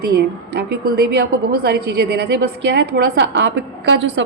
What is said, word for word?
हैं। आपकी कुलदेवी आपको बहुत सारी चीज़ें देना चाहिए, बस क्या है थोड़ा सा आपका जो